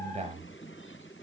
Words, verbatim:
dan